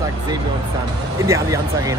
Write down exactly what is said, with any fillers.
Sehen wir uns dann in der Allianz Arena.